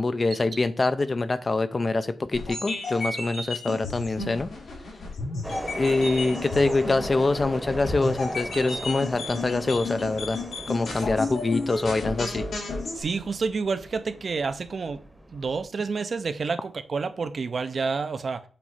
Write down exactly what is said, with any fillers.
Hamburguesa y bien tarde, yo me la acabo de comer hace poquitico, yo más o menos hasta ahora también ceno. Y qué te digo, y gaseosa, mucha gaseosa, entonces quiero es como dejar tanta gaseosa, la verdad, como cambiar a juguitos o vainas así. Sí, justo yo igual, fíjate que hace como dos, tres meses dejé la Coca-Cola porque igual ya, o sea,